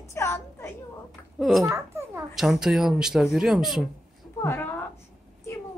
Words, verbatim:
Çanta yok. Aa, çanta yok. Çantayı almışlar, görüyor musun? Para.